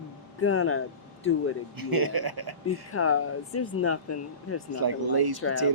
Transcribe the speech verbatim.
gonna do it again because there's nothing, there's nothing like, like traveling.